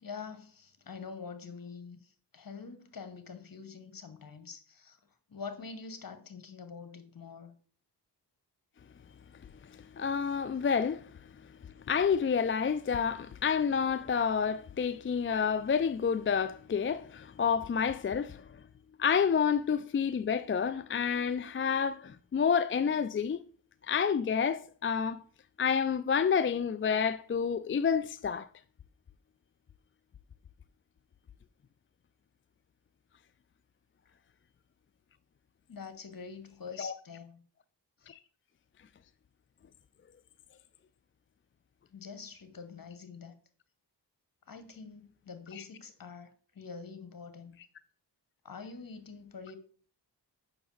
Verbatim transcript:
Yeah, I know what you mean. Health can be confusing sometimes. What made you start thinking about it more? Uh, well, I realized uh, I'm not uh, taking a very good uh, care of myself. I want to feel better and have more energy. I guess uh, I am wondering where to even start. That's a great first step. Just recognizing that. I think the basics are really important. Are you eating pretty